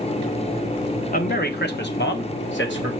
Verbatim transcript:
"A Merry Christmas, Mum," said Scrooge.